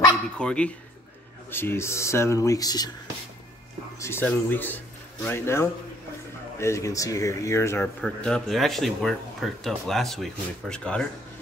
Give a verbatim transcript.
baby corgi. She's seven weeks. She's seven weeks right now. As you can see, her ears are perked up. They actually weren't perked up last week when we first got her.